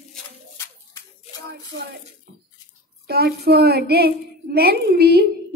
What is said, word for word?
Dot for day. When we